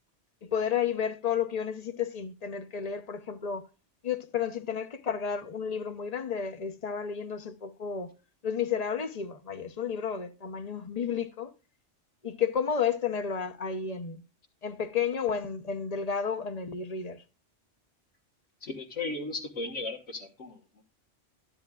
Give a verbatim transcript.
y poder ahí ver todo lo que yo necesite sin tener que leer, por ejemplo, yo, perdón, sin tener que cargar un libro muy grande. Estaba leyendo hace poco Los Miserables y vaya, es un libro de tamaño bíblico y qué cómodo es tenerlo a- ahí en, en pequeño o en, en delgado en el e-reader. Sí, de hecho hay libros que pueden llegar a pesar como